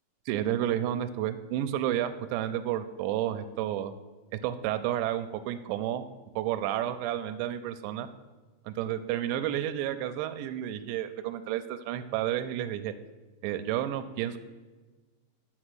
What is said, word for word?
Sí, este es el colegio donde estuve un solo día justamente por todos estos, estos tratos, era un poco incómodos, un poco raros realmente a mi persona. Entonces terminó el colegio, llegué a casa y le dije, le comenté la situación a mis padres y les dije, eh, yo no pienso